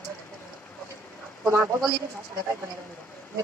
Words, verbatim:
このボトルに差しで書いてねるんだ。